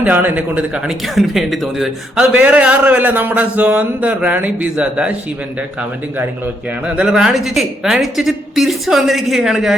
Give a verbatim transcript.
ആണ് എന്നെ കൊണ്ട് ഇത് കാണിക്കാൻ വേണ്ടി തോന്നിയത്. അത് വേറെ ആരുടെ വല്ല നമ്മുടെ സ്വന്തം റാണി ബി സദാശിവന്റെ കമന്റും കാര്യങ്ങളും ഒക്കെയാണ്. എന്തായാലും റാണി ചേച്ചി റാണി ചേച്ചി തിരിച്ചു വന്നിരിക്കുകയാണ്.